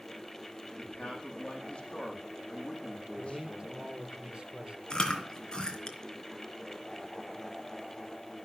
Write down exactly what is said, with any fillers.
Half of life is dark, and within this